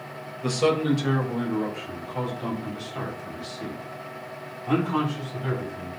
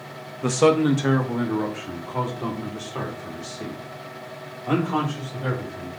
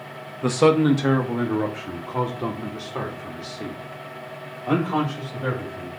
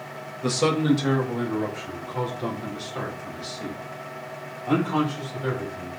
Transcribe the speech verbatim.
The sudden and terrible interruption caused Duncan to start from his seat. Unconscious of everything,